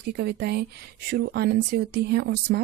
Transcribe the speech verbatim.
की कविताएं शुरू आनंद से होती हैं और समाप्त